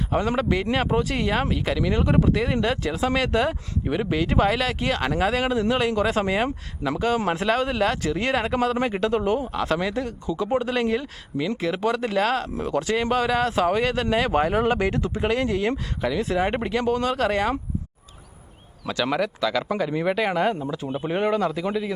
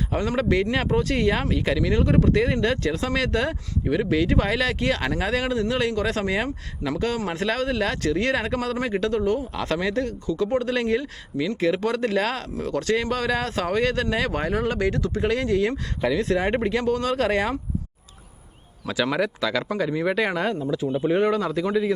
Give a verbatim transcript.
അപ്പോൾ നമ്മുടെ ബെയ്റ്റിനെ അപ്രോച്ച് ചെയ്യാം. ഈ കരിമീനുകൾക്ക് ഒരു പ്രത്യേകതയുണ്ട്, ചില സമയത്ത് ഇവർ ബെയ്റ്റ് വായിലാക്കി അനങ്ങാതെ അങ്ങോട്ട് നിന്ന് കളയും. കുറേ സമയം നമുക്ക് മനസ്സിലാവത്തില്ല, ചെറിയൊരു അനക്കം മാത്രമേ കിട്ടത്തുള്ളൂ. ആ സമയത്ത് ഹുക്കപ്പ് കൊടുത്തില്ലെങ്കിൽ മീൻ കയറിപ്പോരത്തില്ല. കുറച്ച് കഴിയുമ്പോൾ അവർ ആ സ്വാഭാവികമായി തന്നെ വായിലുള്ള ബെയ്റ്റ് തുപ്പിക്കളയുകയും ചെയ്യും. കരിമീൻ സ്ഥിരമായിട്ട് പിടിക്കാൻ പോകുന്നവർക്കറിയാം. മച്ചന്മാരെ, തകർപ്പൻ കരിമീൻ വേട്ടയാണ് നമ്മുടെ ചൂണ്ടപ്പുള്ളികളിലൂടെ നടത്തിക്കൊണ്ടിരിക്കുന്നത്.